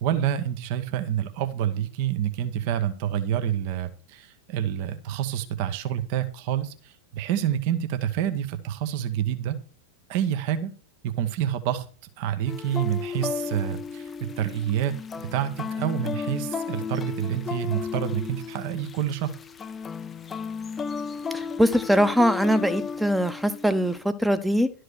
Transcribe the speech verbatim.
والّا أنتِ شايفة إن الأفضل ليكِ إنِّك أنتِ فعلًا تغيّري ال التخصُّص بتاع الشغل بتاعِك خالص، بحيث إنِّك أنتِ تتفادي في التخصُّص الجديد ده أي حاجة يكون فيها ضغط عليكِ من حيث آه، الترقيات بتاعتِك أو من حيث الtarget اللي أنتِ المفترض إنِّك أنتِ تحققيه كل شهر. بُص بصراحة أنا بقيت حاسة الفترة دي